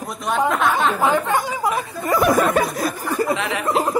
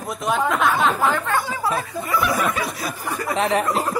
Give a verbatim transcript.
kebutuhan. Ada.